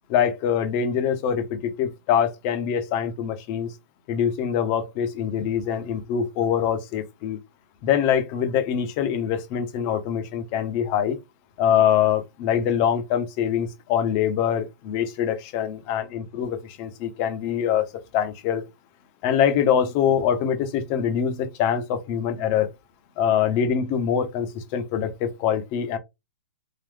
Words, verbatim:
like uh, dangerous or repetitive tasks can be assigned to machines, reducing the workplace injuries and improve overall safety. Then like with the initial investments in automation can be high, uh, like the long term savings on labor waste reduction and improve efficiency can be uh, substantial. And like it also automated system reduce the chance of human error, uh, leading to more consistent productive quality and